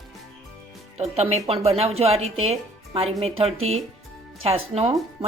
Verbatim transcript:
તો તમે પણ બનાવજો આ રીતે મારી મેથડથી છાશનો